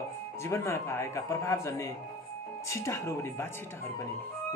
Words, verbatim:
जीवनमा आएका प्रभाव जन्ने छिटाहरू पनि बाछिटाहरू पनि